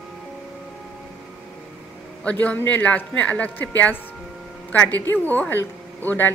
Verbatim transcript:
और जो हमने लास्ट में अलग से प्याज काटी थी वो हल्का वो डाल